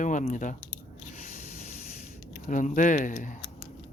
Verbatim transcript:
사용합니다. 그런데